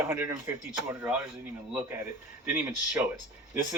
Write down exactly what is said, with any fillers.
one hundred fifty, two hundred dollars, didn't even look at it, didn't even show it. This is